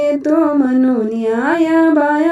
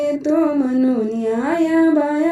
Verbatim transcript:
तो मनोनी आया बाया